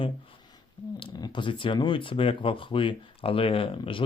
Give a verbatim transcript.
позиціонують себе як волхви, але жодні